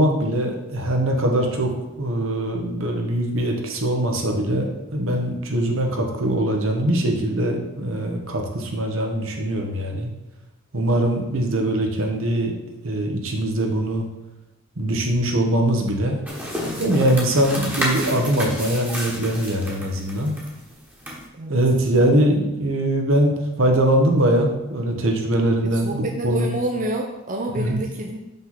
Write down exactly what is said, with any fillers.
bile her ne kadar çok e, böyle büyük bir etkisi olmasa bile ben çözüme katkı olacağını bir şekilde e, katkı sunacağını düşünüyorum yani. Umarım biz de böyle kendi e, içimizde bunu düşünmüş olmamız bile yani insan bir adım atmaya niyetlenir yani en azından. Evet yani e, ben faydalandım bayağı böyle tecrübelerinden. Sohbetle doyum olmuyor ama benim de kedim